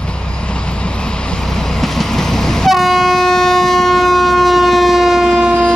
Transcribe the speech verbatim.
(no speech)